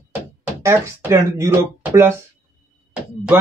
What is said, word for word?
x tend zero plus one